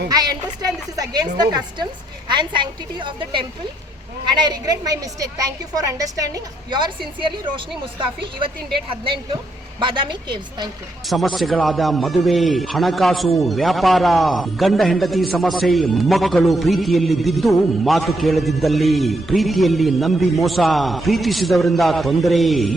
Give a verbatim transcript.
I understand this is against the customs and sanctity of the temple and I regret my mistake. Thank you for understanding. Yours sincerely, Roshni Mustafi. ಇವತ್ತಿನ date ಹದಿನೆಂಟು, ಬಾದಾಮಿ caves. Thank you. ಸಮಸ್ಯೆಗಳಾದ ಮದುವೆ, ಹಣಕಾಸು, ವ್ಯಾಪಾರ, ಗಂಡ ಹೆಂಡತಿ ಸಮಸ್ಯೆ, ಮಕ್ಕಳು ಪ್ರೀತಿಯಲ್ಲಿ ಬಿದ್ದು ಮಾತು ಕೇಳದಿದ್ದಲ್ಲಿ, ಪ್ರೀತಿಯಲ್ಲಿ ನಂಬಿ ಮೋಸ, ಪ್ರೀತಿಸಿದವರಿಂದ ತೊಂದರೆ.